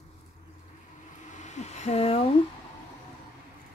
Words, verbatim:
a pearl,